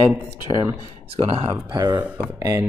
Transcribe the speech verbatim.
nth term is going to have a power of n